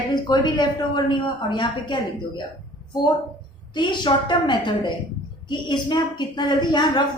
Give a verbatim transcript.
That means कोई भी left over नहीं हुआ, और यहाँ पे क्या लिख दोगे आप फोर। तो ये शॉर्ट टर्म मेथड है कि इसमें आप कितना जल्दी, यहाँ रफ